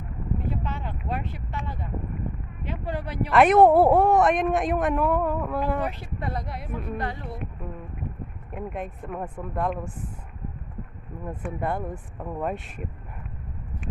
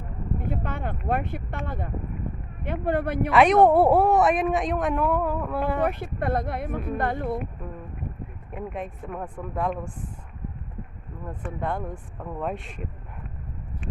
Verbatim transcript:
Hindi siya parang worship talaga. Yan po naman yung... Ay, oo, oo, oo. Ayan nga yung ano, mga... Worship talaga. Ayan, mga sundalo. Mm. Yan guys, mga sundalos. Mga sundalos, pang worship.